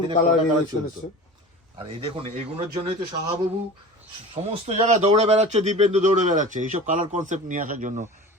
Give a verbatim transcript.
আর এই দেখুন এইগুলোর জন্যই তো সাহাবাবু সমস্ত জায়গায় দৌড়ে বেড়াচ্ছে, দীপেন্দু দৌড়ে বেড়াচ্ছে এইসব কালার কনসেপ্ট নিয়ে আসার জন্য।